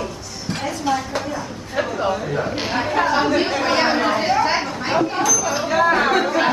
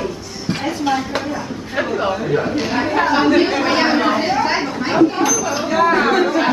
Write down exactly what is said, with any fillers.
En ze maken het, ja. Heb ik al. Ja. Ja.